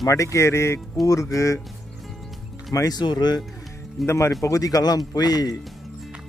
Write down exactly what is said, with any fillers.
மடிக்கேரி, கூர்கு, மைசூர் இந்த மாதிரி பகுதிக்கெல்லாம் போய்